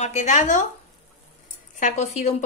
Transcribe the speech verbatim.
Ha quedado, se ha cocido un